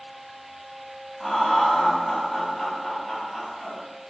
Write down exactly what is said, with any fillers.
Ah, ah, ah, ah, ah, ah, ah.